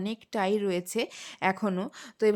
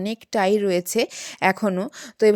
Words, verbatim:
অনেকটাই রয়েছে এখনও। তো